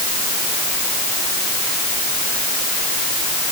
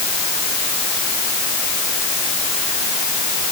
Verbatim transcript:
(no speech)